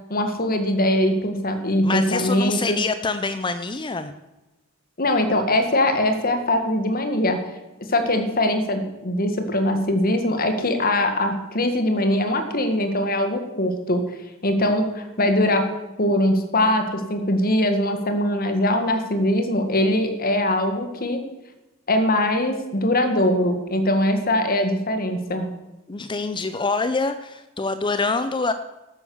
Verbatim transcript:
uma fuga de ideia e pensar. E Mas isso não pensamento. seria também mania? Não, então, essa é a, essa é a fase de mania. Só que a diferença disso para o narcisismo é que a, a crise de mania é uma crise, então é algo curto. Então, vai durar por uns quatro, cinco dias, uma semana. Já o narcisismo, ele é algo que é mais duradouro. Então, essa é a diferença. Entendi. Olha, tô adorando a